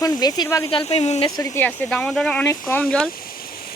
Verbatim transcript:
এখন বেশিরভাগ জল পাই মুন্ডেশ্বরীতে আসছে, দামোদরে অনেক কম জল।